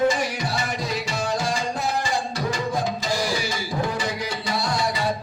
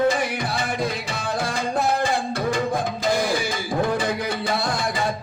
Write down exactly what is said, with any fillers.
நாடி காலால் நடந்து வந்தே